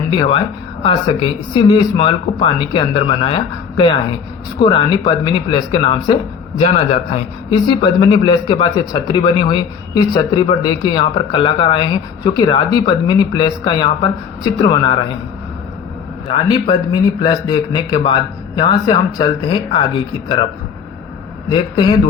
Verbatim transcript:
ठंडी हवाएं आ सके, इसीलिए इस महल को पानी के अंदर बनाया गया है। इसको रानी पद्मिनी पैलेस के नाम से जाना जाता है। इसी पद्मिनी पैलेस के पास एक छतरी बनी हुई, इस छतरी पर देखिए यहाँ पर कलाकार आए हैं जो कि रानी पद्मिनी पैलेस का यहाँ पर चित्र बना रहे हैं। रानी पद्मिनी पैलेस देखने के बाद यहाँ से हम चलते हैं आगे की तरफ, देखते हैं